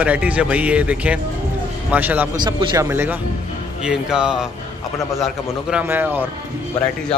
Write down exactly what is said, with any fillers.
Varieties है भाई, ये देखें माशाल्लाह आपको सब कुछ यहाँ मिलेगा। ये इनका अपना बाज़ार का मोनोग्राम है और वैराइटीज़